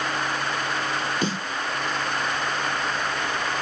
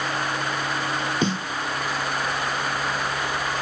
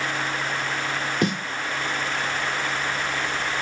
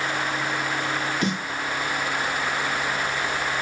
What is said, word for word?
(no speech)